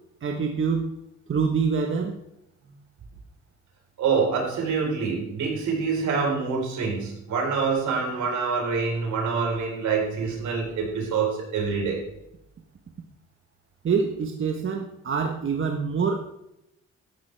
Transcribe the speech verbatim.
attitude through the weather? Oh, absolutely. Big cities have mood swings. One hour sun, one hour rain, one hour wind, like seasonal episodes every day. Hill stations are even more